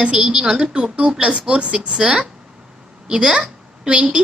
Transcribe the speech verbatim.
eighteen வந்து two, two plus four six. இது twenty